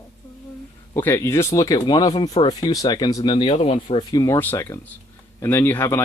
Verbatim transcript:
Okay, you just look at one of them for a few seconds and then the other one for a few more seconds. And then you have an